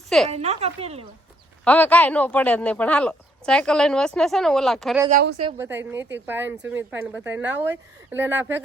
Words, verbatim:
છે. હવે કાંઈ ન પડે જ નહીં. પણ હાલો સાયકલ લઈને વસને છે ને ઓલા ઘરે જ આવું છે બધા નીતિક ભાઈ સુમિત ભાઈ બધા ના હોય એટલે ના